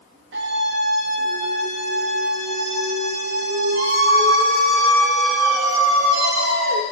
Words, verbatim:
(no speech)